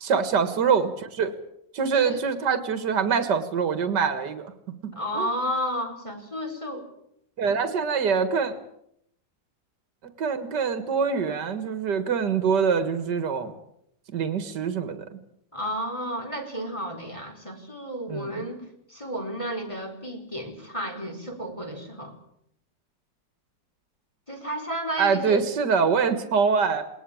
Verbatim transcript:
小小酥肉，就是就是就是他就是还卖小酥肉，我就买了一个。哦，小素是对，他现在也更更更多元，就是更多的就是这种零食什么的。哦，那挺好的呀。小素我们嗯，是我们那里的必点菜，就是吃火锅的时候，就是它相当哎，对，于就是是的，我也超爱。